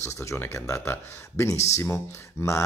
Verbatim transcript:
stagione che è andata benissimo, ma